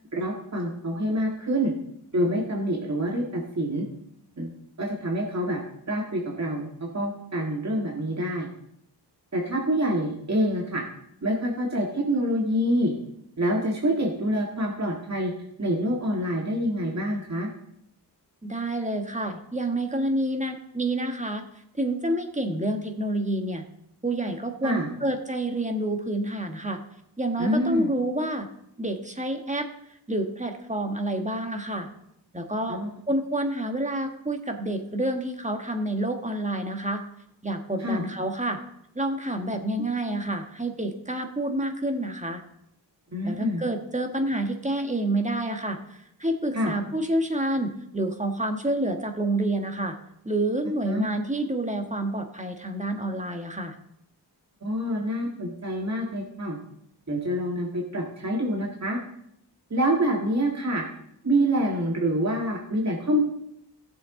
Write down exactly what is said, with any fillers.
รับฟังเขาให้มากขึ้นโดยไม่ตำหนิหรือว่ารีบตัดสินอืมก็จะทำให้เขาแบบกล้าคุยกับเราแล้วก็กันเรื่องแบบนี้ได้แต่ถ้าผู้ใหญ่เองอะค่ะไม่ค่อยเข้าใจเทคโนโลยีแล้วจะช่วยเด็กดูแลความปลอดภัยในโลกออนไลน์ได้ยังไงบ้างคะได้เลยค่ะ อย่างในกรณีนะนี้นะคะ ถึงจะไม่เก่งเรื่องเทคโนโลยีเนี่ย ผู้ใหญ่ก็ควรค่ะเปิดใจเรียนรู้พื้นฐานค่ะ อย่างน้อยอืก็ต้องมรู้ว่าเด็กใช้แอปหรือแพลตฟอร์มอะไรบ้างอะค่ะแล้วก็อ๋อคุณควรหาเวลาคุยกับเด็กเรื่องที่เขาทำในโลกออนไลน์นะคะ อย่ากดดันค่ะเขาค่ะ ลองถามแบบง่ายๆอะค่ะให้เด็กกล้าพูดมากขึ้นนะคะ อืแล้วถ้ามเกิดเจอปัญหาที่แก้เองไม่ได้อะค่ะให้ปรึกค่ะษาผู้เชี่ยวชาญหรือขอความช่วยเหลือจากโรงเรียนนะคะหรือหน่วยอะฮะ งานที่ดูแลความปลอดภัยทางด้านออนไลน์อะค่ะอ๋อน่าสนใจมากเลยค่ะ เดี๋ยวจะลองนำไปปรับใช้ดูนะคะ แล้วแบบเนี้ยค่ะ มีแหล่งหรือว่ามีแหล่งข้อมูล